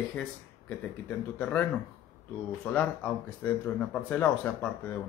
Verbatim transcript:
dejes que te quiten tu terreno, tu solar, aunque esté dentro de una parcela o sea parte de una.